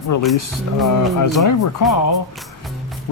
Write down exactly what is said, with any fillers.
release, uh, as I recall,